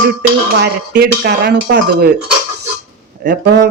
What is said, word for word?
എണ്ണയിലിട്ട് വരട്ടിയെടുക്കാറാണ് പതിവ്. അപ്പൊ